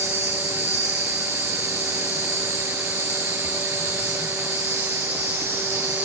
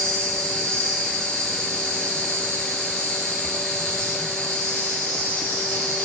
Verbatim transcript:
(no speech)